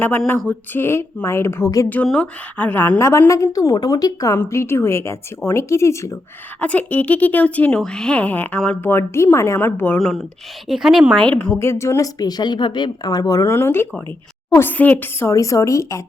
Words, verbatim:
রান্নাবান্না হচ্ছে মায়ের ভোগের জন্য। আর রান্নাবান্না কিন্তু মোটামুটি কমপ্লিটই হয়ে গেছে, অনেক কিছুই ছিল। আচ্ছা, একে কি কেউ চেনো? হ্যাঁ হ্যাঁ আমার বড়দি, মানে আমার বড় ননদ। এখানে মায়ের ভোগের জন্য স্পেশালিভাবে আমার বড় ননদই করে। ও সেট, সরি সরি এত